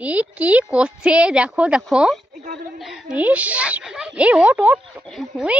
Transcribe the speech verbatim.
ই কি করছে দেখো দেখো ইস এই ওট ওট